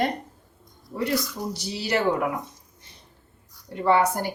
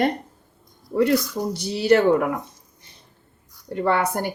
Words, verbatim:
ഒരു സ്പൂൺ ജീരകം ഇടണം ഒരു വാസന